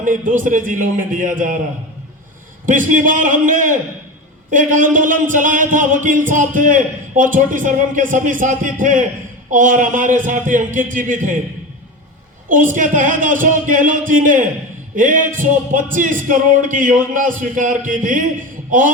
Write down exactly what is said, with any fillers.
दूसरे जिलों में दिया जा रहा है। पिछली बार हमने एक आंदोलन चलाया था, वकील साहब थे और छोटी सरगम के सभी साथी थे और हमारे साथी अंकित जी भी थे। उसके तहत अशोक गहलोत जी ने एक सौ पच्चीस करोड़ की योजना स्वीकार की थी और